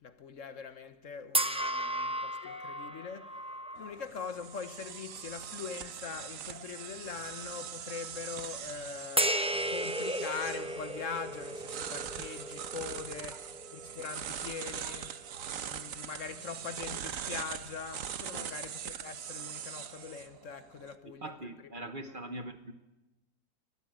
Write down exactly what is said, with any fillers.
La Puglia è veramente un, un posto incredibile. L'unica cosa, un po' i servizi e l'affluenza in quel periodo dell'anno potrebbero eh, complicare un po' il viaggio, nel senso parcheggi, code, ristoranti pieni, magari troppa gente in spiaggia, però magari potrebbe essere l'unica nota dolente, ecco, della Puglia. Infatti era questa la mia percezione.